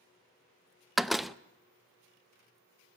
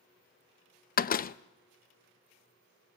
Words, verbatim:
(no speech)